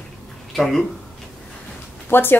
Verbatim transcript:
Jungkook? What's your